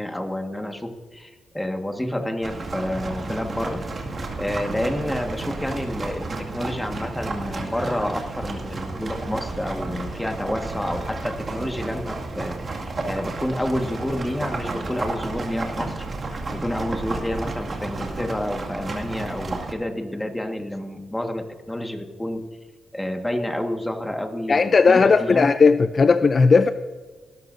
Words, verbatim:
أو إن أنا أشوف آآ وظيفة تانية في في بلاد برّه، آآ لإن باشوف يعني ال التكنولوجيا عامةً برّه أكتر من الموجودة في مصر أو فيها توسُّع أو حتى التكنولوجيا لمّا ب آآ بتكون أول ظهور ليها مش بتكون أول ظهور ليها في مصر، بيكون أول ظهور ليها مثلًا في إنجلترا أو في ألمانيا أو كده، دي البلاد يعني اللي معظم التكنولوجيا بتكون آآ باينة أوي وظاهرة أوي يعني أنت ده وجديدة هدف من فيها. أهدافك، هدف من أهدافك